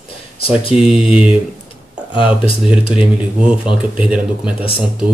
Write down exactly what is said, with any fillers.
Só que a pessoa da diretoria me ligou, falando que eu perderam a documentação toda.